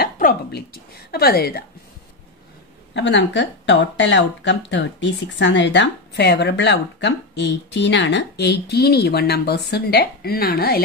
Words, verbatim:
Probability. അപ്പൊ അത് എഴുതാം. അപ്പൊ നമുക്ക് ടോട്ടൽ ഔട്ട്കം തേർട്ടി സിക്സ് ആണെന്ന് എഴുതാം. ഫേവറബിൾ ഔട്ട്കം എയ്റ്റീൻ ആണ്. Eighteen even നമ്പേഴ്സിന്റെ എണ്ണാണ്.